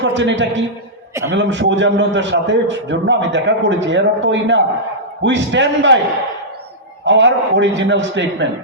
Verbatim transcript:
করছেন এটা কি? আমি বললাম সৌজন্যতার সাথে জন্য আমি দেখা করেছি, এর অর্থ ওই না। We stand by our original statement.